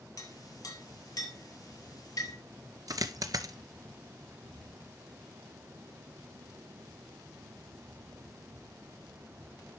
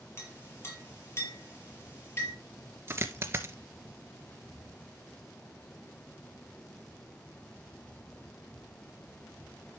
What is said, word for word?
(no speech)